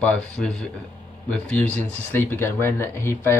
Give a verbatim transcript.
both re refusing to sleep again when he failed